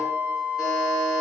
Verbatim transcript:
(no speech)